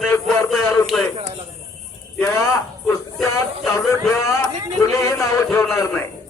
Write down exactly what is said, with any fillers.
वार तयार होतोय तेव्हा कुस्त्या चालू ठेवा, कुणीही नाव ठेवणार नाही.